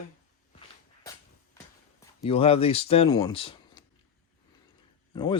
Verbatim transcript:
you'll have these thin ones. And always